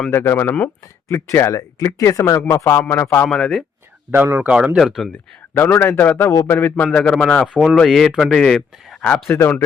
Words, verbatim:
Form దగ్గర మనము click చేయాలి. క్లిక్ చేస్తే మనకు మా ఫామ్ మన ఫామ్ అనేది డౌన్లోడ్ కావడం జరుగుతుంది. డౌన్లోడ్ అయిన తర్వాత ఓపెన్ విత్ మన దగ్గర మన ఫోన్లో ఏ ఎటువంటి యాప్స్ అయితే ఉంటాయో